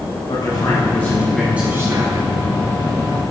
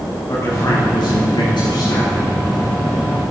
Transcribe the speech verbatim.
Are there fragments in veins of sand?